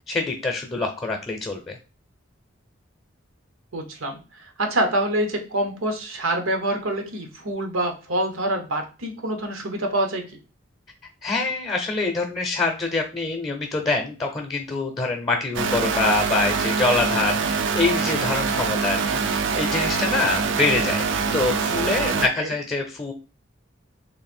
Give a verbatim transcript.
সেদিকটা শুধু লক্ষ্য রাখলেই চলবে। বুঝলাম। আচ্ছা, তাহলে এই যে কম্পোস্ট সার ব্যবহার করলে কি ফুল বা ফল ধরার বাড়তি কোনো ধরনের সুবিধা পাওয়া যায় কি? হ্যাঁ, আসলে এই ধরনের সার যদি আপনি নিয়মিত দেন, তখন কিন্তু ধরেন মাটির উর্বরতা বা এই যে জলাধার, এই যে ধারণ ক্ষমতা আরকি, এই জিনিসটা না বেড়ে যায়। তো ফুলে দেখা ওকে। যায় যে ফুল